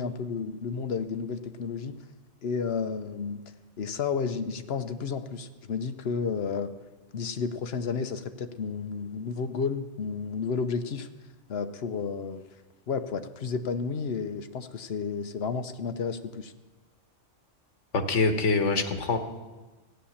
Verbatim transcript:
un peu le, le monde avec des nouvelles technologies. Et, euh, et ça, ouais, j'y pense de plus en plus. Je me dis que euh, d'ici les prochaines années, ça serait peut-être mon, mon nouveau goal, mon, mon nouvel objectif euh, pour, euh, ouais, pour être plus épanoui. Et je pense que c'est c'est vraiment ce qui m'intéresse le plus. Ok, ok, ouais, je comprends.